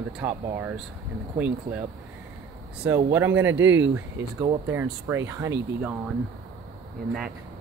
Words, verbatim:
the top bars and the queen clip. So what I'm gonna do is go up there and spray Honey B Gone in that